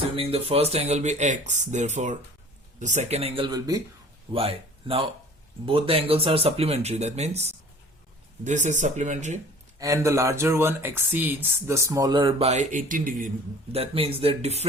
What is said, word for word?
assuming the first angle be x, therefore the second angle will be y. Now both the angles are supplementary, that means this is supplementary, and the larger one exceeds the smaller by eighteen degree. That means their difference